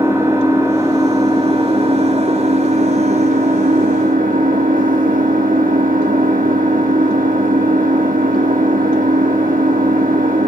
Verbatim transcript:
(no speech)